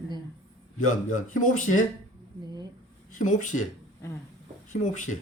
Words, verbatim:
네. 면, 면. 힘 없이. 네. 힘 없이. 네. 힘 없이.